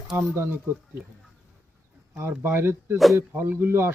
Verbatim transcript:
আমদানি করতে হয়। আর বাইরের যে ফলগুলো